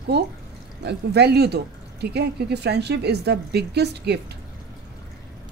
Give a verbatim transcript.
को वैल्यू दो, ठीक है, क्योंकि friendship is the biggest gift